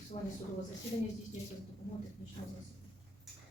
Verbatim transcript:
Фіксування судового засідання здійснюється за допомогою технічного засобу.